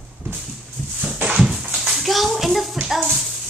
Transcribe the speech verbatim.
Go in the uh,